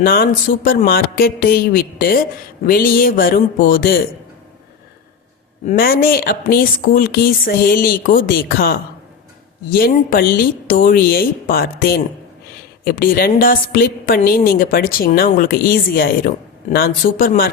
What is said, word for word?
நான் சூப்பர் மார்केटை விட்டு வெளியே வரும்போது मैंने अपनी स्कूल की सहेली को देखा என் பள்ளி தோழியை பார்த்தேன். இப்படி ரெண்டா ஸ்ப்ளிட் பண்ணி நீங்கள் படிச்சிங்கன்னா உங்களுக்கு ஈஸியாயிரும். நான் சூப்பர் மார்க்கெட்